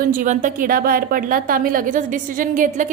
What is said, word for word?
जिवंत किडा बाहेर पडला तर आम्ही लगेचच डिसिजन घेतलं की